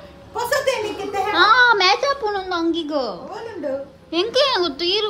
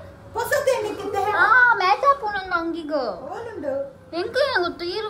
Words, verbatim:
Kok sa tinik kita? Ah, meja punong manggi go. Waduh. Engke yang utir